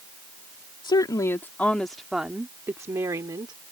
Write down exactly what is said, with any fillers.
Certainly it's honest fun, it's merriment,